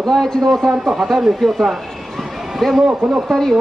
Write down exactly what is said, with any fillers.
小沢一郎さんと畑幸夫さんでもこのふたりを